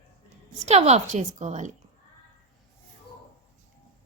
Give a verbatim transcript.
Stove off చేసుకోవాలి.